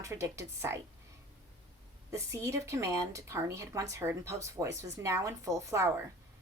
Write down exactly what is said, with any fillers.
contradicted sight. The seed of command Carney had once heard in Pope's voice was now in full flower.